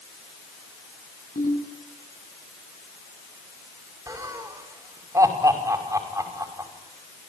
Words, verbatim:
Ha ha ha ha ha!